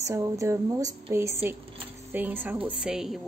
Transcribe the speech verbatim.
So the most basic things I would say